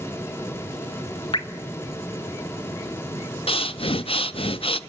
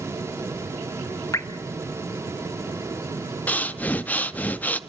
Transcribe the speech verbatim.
(no speech)